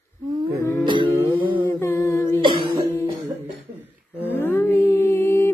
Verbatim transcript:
കന്യാമാതാവേ